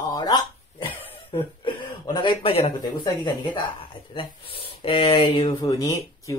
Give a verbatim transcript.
あらお腹いっぱいじゃなくて、うさぎが逃げたってね、えー、いう風に、